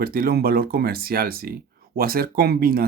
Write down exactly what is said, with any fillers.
convertirlo en un valor comercial, ¿sí? O hacer combinaciones